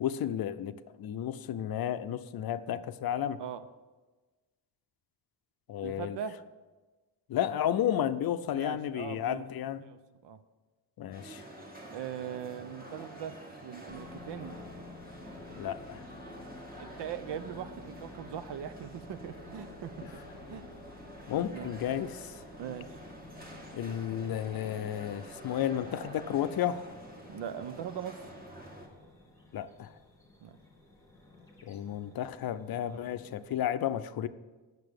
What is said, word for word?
وصل ل- ل- لنص النهائي، نص النهائي بتاع كأس العالم. اه اللي فات آه، ده. لا عموما بيوصل يعني ماشي اه بيعدي بيوصل يعني. بيوصل اه ماشي. آه، المنتخب ده في الأمريكتين. لا انت إيه، جايب لي واحد في كوكب زحل يعني. ممكن جايز. ماشي. ال- اسمه ايه المنتخب ده؟ كرواتيا؟ لا المنتخب ده مصر. لا. المنتخب ده يا باشا فيه لعيبة مشهورين.